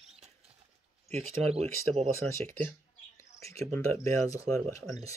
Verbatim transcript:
Büyük ihtimal bu ikisi de babasına çekti. Çünkü bunda beyazlıklar var annesi.